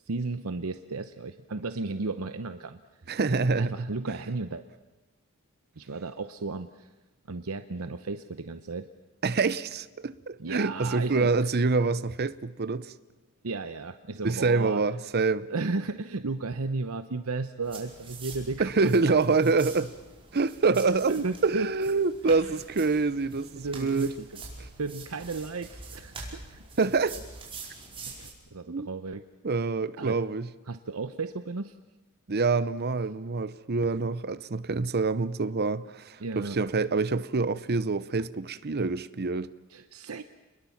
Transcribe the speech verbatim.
Season von D S C S, glaube ich, dass ich mich an die überhaupt noch erinnern kann. Einfach Luca Hänni und da, ich war da auch so am, am Jappen dann auf Facebook die ganze Zeit. Echt? Ja. Hast du früher, als du jünger warst, noch Facebook benutzt? Ja, ja. Ich so, same, aber same. Luca Hänni war viel besser als jede Dicke. Lol. Das ist crazy, das ist wild. Keine Likes. Das war so traurig. Ja, glaube ich. Hast du auch Facebook benutzt? Ja, normal, normal. Früher noch, als noch kein Instagram und so war. Ja, durfte ich auf, aber ich habe früher auch viel so Facebook-Spiele gespielt. Safe.